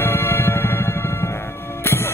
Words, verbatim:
(no speech)